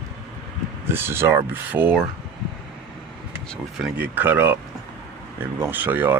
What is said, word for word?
This is our before. So we finna get cut up. Maybe we're gonna show y'all